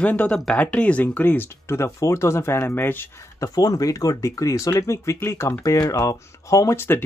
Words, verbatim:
Even though the battery is increased to the four thousand five hundred milliamp hour, the phone weight got decreased. So let me quickly compare uh, how much the